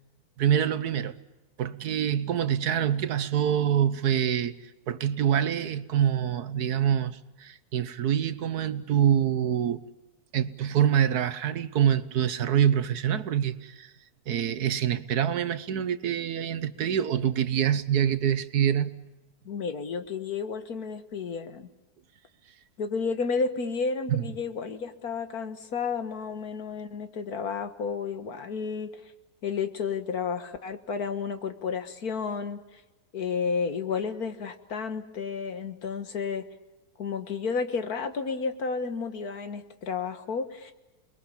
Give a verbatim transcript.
Primero lo primero, ¿por qué, cómo te echaron? ¿Qué pasó? Fue, porque esto igual es como, digamos, influye como en tu, en tu forma de trabajar y como en tu desarrollo profesional, porque eh, es inesperado, me imagino, que te hayan despedido, o tú querías ya que te despidieran. Mira, yo quería igual que me despidieran. Yo quería que me despidieran porque ya igual ya estaba cansada más o menos en este trabajo, igual el hecho de trabajar para una corporación, eh, igual es desgastante, entonces como que yo de aquel rato que ya estaba desmotivada en este trabajo